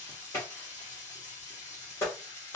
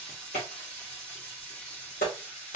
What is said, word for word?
(no speech)